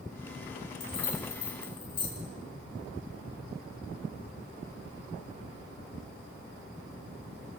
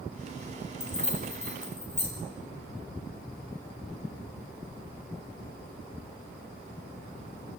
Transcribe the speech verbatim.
(no speech)